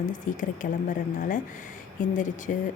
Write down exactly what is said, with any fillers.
வந்து சீக்கிரம் கிளம்புறதுனால எந்திரிச்சு